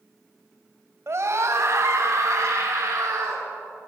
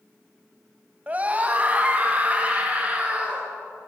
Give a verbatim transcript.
(no speech)